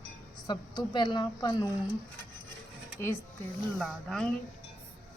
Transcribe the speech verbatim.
ਸਭ ਤੋਂ ਪਹਿਲਾਂ ਆਪਾਂ ਨੂੰ ਇਸ ਤੇ ਲਾ ਦਾਂਗੇ